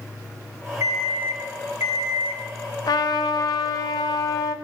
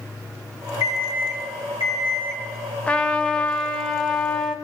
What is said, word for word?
(no speech)